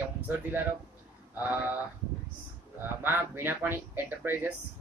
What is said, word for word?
मुसर जिल्लार माँ वीणापाणी एंटरप्राइजेस